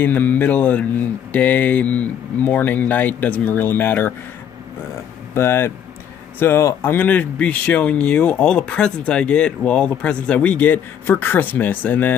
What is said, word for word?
In the middle of the day, morning, night, doesn't really matter. Uh, but, so, I'm gonna be showing you all the presents I get, well, all the presents that we get for Christmas, and then